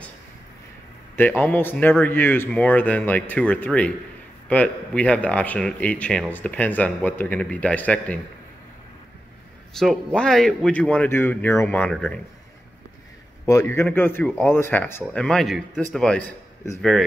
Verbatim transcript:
They almost never use more than like two or three, but we have the option of eight channels. Depends on what they're going to be dissecting. So why would you want to do neuromonitoring? Well, you're going to go through all this hassle. And mind you, this device is very